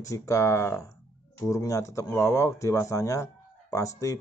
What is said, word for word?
Jika burungnya tetap melawak, dewasanya pasti